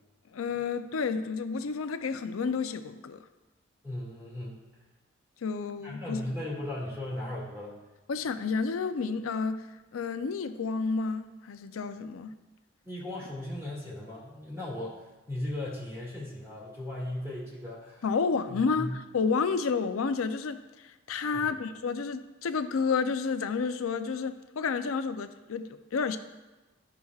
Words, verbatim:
呃，对，就就吴青峰，他给很多人都写过歌。嗯嗯嗯，就那那我想，那就不知道你说的哪首歌了。我想一下，这是名呃呃逆光吗？还是叫什么？逆光是吴青峰写的吗？那我你这个谨言慎行啊，就万一被这个，逃亡吗？我忘记了，我忘记了。就是他怎嗯么说？就是这个歌，就是咱们就说，就是我感觉这两首歌有有点像